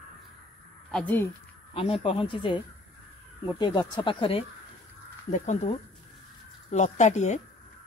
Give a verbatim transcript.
आज आमे पहुँचीचे गोटे गछ पाखरे देखंतु लताटीए